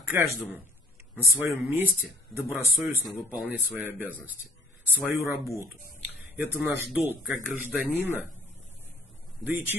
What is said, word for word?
каждому на своем месте добросовестно выполнять свои обязанности, свою работу. Это наш долг как гражданина, да и чисто